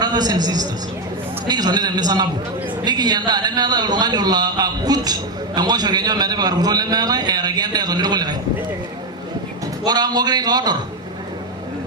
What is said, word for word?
Brothers and sisters, nikisonita emisa nabo nikinyenda nemeeta oltung'ani olo akut enkoshoke enye metipika irkuto lemeetae eeraki endaa etoni irkulikae. Ore amu mokure itoodor